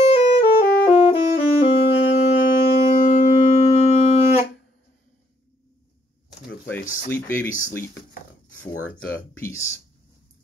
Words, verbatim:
I'm going to play Sleep Baby Sleep for the piece.